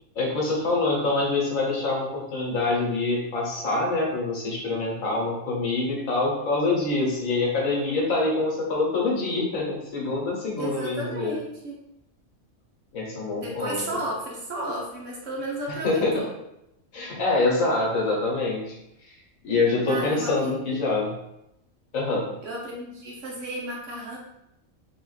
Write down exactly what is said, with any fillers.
É o que você falou, então às vezes você vai deixar uma oportunidade ali passar, né, para você experimentar uma comida e tal por causa disso. E aí a academia tá aí, como você falou, todo dia, segunda a segunda, bem dizer. Esse é um bom Depois ponto. sofre, sofre, mas pelo menos aproveitou. É, exato, exatamente. E eu já tô Ah, igual pensando aqui eu. já. Aham. Eu aprendi a fazer macarrão